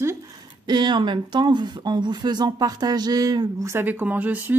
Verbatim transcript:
Et en même temps, en vous faisant partager, vous savez comment je suis,